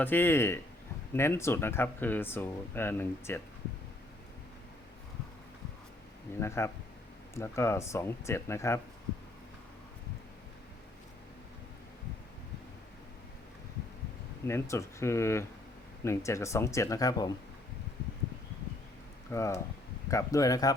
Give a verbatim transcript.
ตัวที่เน้นสุดนะครับคือศูนย์เอ่อหนึ่งเจ็ดนี่นะครับแล้วก็สองเจ็ดนะครับเน้นจุดคือหนึ่งเจ็ดกับสองเจ็ดนะครับผมก็กลับด้วยนะครับ